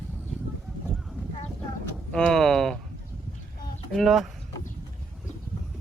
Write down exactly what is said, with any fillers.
Oh. Hello.